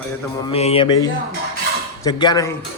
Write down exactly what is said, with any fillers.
આજે તો મમ્મી અહીંયા બે જગ્યા નહીં